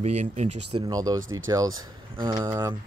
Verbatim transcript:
Be in, interested in all those details. Um,